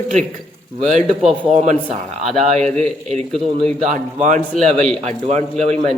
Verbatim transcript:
Trick world performance ആണ്. അതായത് എനിക്ക് തോന്നുന്നു ഇത് അഡ്വാൻസ് ലെവൽ അഡ്വാൻസ് ലെവൽ